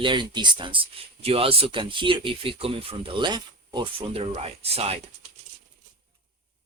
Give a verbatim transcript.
learn distance. You also can hear if it's coming from the left or from the right side.